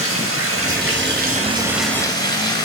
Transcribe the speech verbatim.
(no speech)